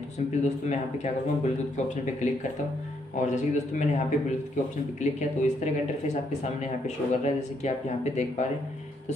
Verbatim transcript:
तो सिंपल दोस्तों मैं यहाँ पे क्या करूँगा, ब्लूटूथ के ऑप्शन पे क्लिक करता हूँ और जैसे कि दोस्तों मैंने यहाँ पे ब्लूटूथ के ऑप्शन पे क्लिक किया तो इस तरह का इंटरफेस आपके सामने यहाँ पे शो कर रहा है, जैसे कि आप यहाँ पे देख पा रहे हैं।